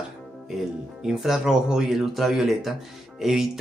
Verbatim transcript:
el infrarrojo y el ultravioleta, evitar